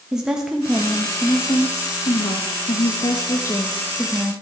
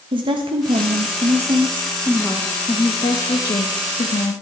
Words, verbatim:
His best companion, innocence and love, and his best restraint is more.